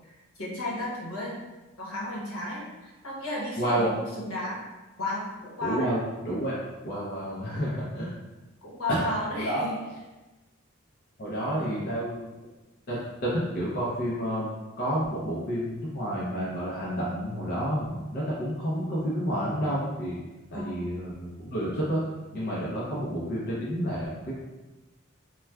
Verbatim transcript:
Chiến tranh các thứ ấy, nó khá hoành tráng ấy. Tao nghĩ là đi xem Wow, cũng xứng đáng. Wow, cũng wow đúng đấy. không? Đúng vậy. Wow, wow. Cũng wow wow Hồi đó đấy. hồi đó thì tao tao tao thích, kiểu, coi phim, ơ có một bộ phim nước ngoài mà, gọi là, hành động hồi đó đó tao cũng không coi phim nước ngoài lắm đâu, thì tại Ờ. vì, ờ, cũng lười đọc sách á, nhưng mà đợt đó có một bộ phim tên tiếng là cái